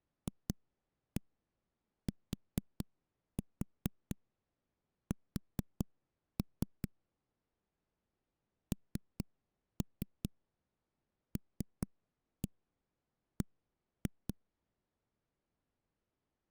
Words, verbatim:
(no speech)